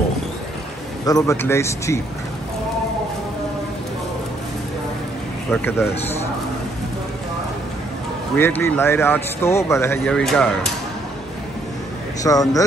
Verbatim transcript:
A little bit less cheap. Look at this. Weirdly laid out store, but here we go. So on this